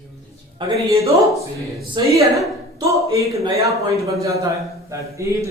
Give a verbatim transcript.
अगर ये दो सही है ना तो एक नया पॉइंट बन जाता है दैट एट